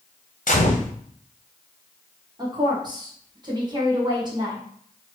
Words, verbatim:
A corpse to be carried away tonight.